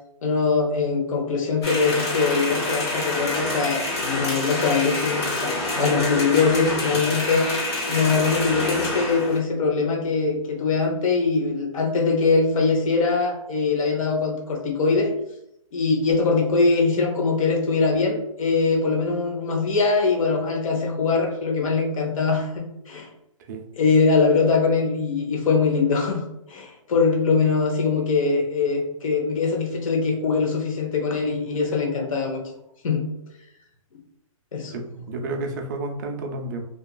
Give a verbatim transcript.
Bueno, en conclusión, quiero decir que el trabajo de la bueno, yo realmente no con ese problema que, que tuve antes y antes de que él falleciera eh, le habían dado corticoides y, y estos corticoides hicieron como que él estuviera bien eh, por lo menos unos días y bueno, alcancé a jugar lo que más le encantaba sí. eh, a la pelota con él y, y fue muy lindo. Por lo menos así como que, eh, que me quedé satisfecho de que jugué lo suficiente con él y, y eso le encantaba mucho. Eso. Yo, yo creo que se fue contento también.